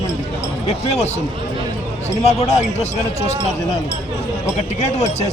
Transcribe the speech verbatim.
ఎక్కువే వస్తుంది. సినిమా కూడా ఇంట్రెస్ట్గానే చూస్తున్నారు జనాలు. ఒక టికెట్ వచ్చేసి